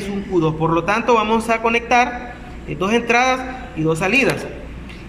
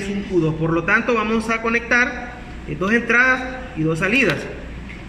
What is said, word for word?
Es un Q dos, por lo tanto vamos a conectar dos entradas y dos salidas.